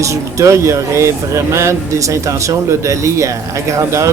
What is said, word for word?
résultats, il y aurait vraiment des intentions là, d'aller à, à grandeur